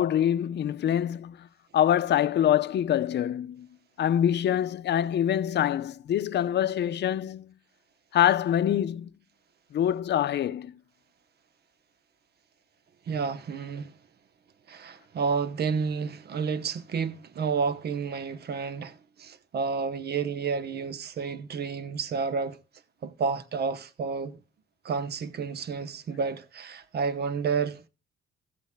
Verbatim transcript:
Dream influence our psychology, culture, ambitions, and even science. This conversation has many roads ahead. Yeah. Hmm. Uh, then uh, let's keep uh, walking, my friend. Uh, earlier, you said dreams are a, a part of uh, consequences, but I wonder